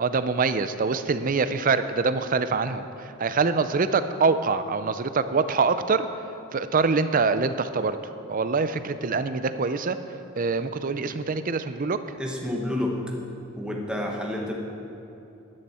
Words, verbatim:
اه ده مميز، ده وسط المية في فرق، ده ده مختلف عنهم، هيخلي نظرتك اوقع او نظرتك واضحه اكتر في اطار اللي انت اللي انت اختبرته. والله فكره الانمي ده كويسه. آه، ممكن تقول لي اسمه تاني كده؟ اسمه بلو لوك. اسمه بلو لوك. وانت حللت